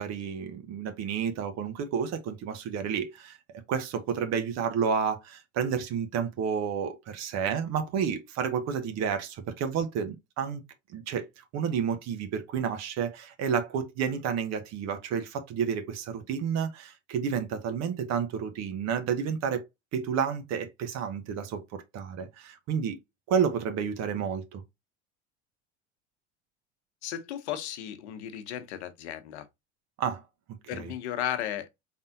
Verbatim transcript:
magari una pineta o qualunque cosa e continua a studiare lì. Ehm, questo potrebbe aiutarlo a prendersi un tempo per sé, ma poi fare qualcosa di diverso, perché a volte anc cioè, uno dei motivi per cui nasce è la quotidianità negativa, cioè il fatto di avere questa routine che diventa talmente tanto routine da diventare petulante e pesante da sopportare. Quindi quello potrebbe aiutare molto. Se tu fossi un dirigente d'azienda, Ah, per okay. migliorare